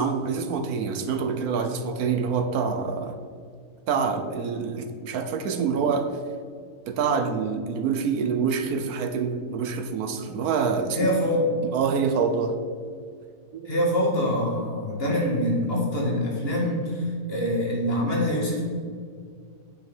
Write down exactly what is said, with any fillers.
اسمه تاني، انا سمعته قبل كده العزيز اسمه تاني، اللي هو بتاع بتاع ال... مش عارف فاكر اسمه، اللي هو بتاع ال- اللي بيقول فيه اللي ملوش خير في حاتم ملوش خير في مصر، اللي هو هي اسمه. فوضى. اه هي فوضى. هي فوضى ده من من افضل الافلام آه، اللي عملها يوسف